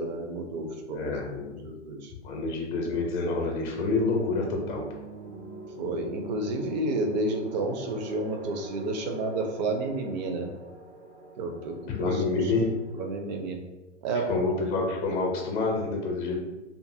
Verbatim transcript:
Mudou o futebol É. brasileiro, Jesus. O ano de dois mil e dezenove ali foi loucura total, pô. Foi. Inclusive, desde então surgiu uma torcida chamada Flamimimi, né? Que é o que Flamimimi? Flamimimi. É, como o pessoal que ficou mal acostumado, depois de